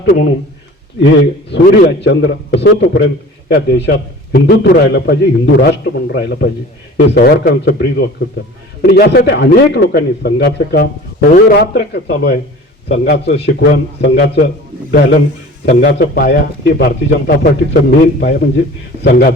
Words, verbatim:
म्हणून हे सूर्य चंद्र असो तोपर्यंत या देशात हिंदुत्व राहायला पाहिजे, हिंदू राष्ट्र म्हणून राहायला पाहिजे, हे सावरकरांचं ब्रीद वाक्य होतं. आणि यासाठी अनेक लोकांनी संघाचं काम अहोरात्र चालू आहे. संघाचं शिकवण, संघाचं बॅलन्स, संघाचा पाया, हे भारतीय जनता पार्टीचा मेन पाया म्हणजे संघाचा